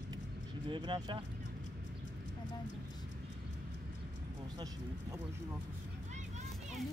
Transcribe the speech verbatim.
شیلوه بنفشه؟ الان درست. Olsa şey, ama şu nasıl?